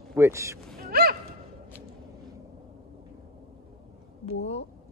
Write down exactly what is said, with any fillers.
which... What?